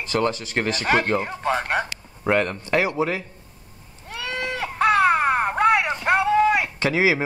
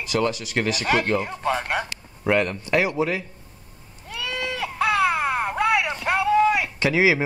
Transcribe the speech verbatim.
So let's just give this a quick go. Right then. Hey up, Woody. Yeehaw! Ride him, cowboy! Can you hear me?